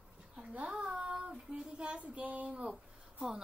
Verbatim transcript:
Hello, beauty guys again. Oh, hold on.